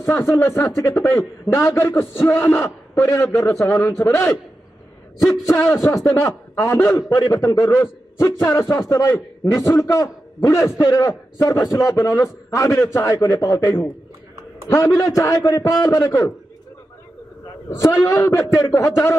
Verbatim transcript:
शासनलाई साँच्चै तपाईँ नागरिकको सेवामा परिणत गर्न चाहनुहुन्छ भने शिक्षा र स्वास्थ्यमा आमूल परिवर्तन गर्नुहोस्। शिक्षा र स्वास्थ्यलाई निःशुल्क, गुणस्तरीय र सर्वसुलभ बनाउनुहोस्। हामीले चाहेको नेपाल त्यही हो। हामीले चाहेको नेपाल भनेको सयौं व्यक्तिहरूको, हजारौं